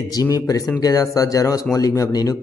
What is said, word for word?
Jimmy present के साथ जा रहा हूँ स्मॉल लीग में अपनी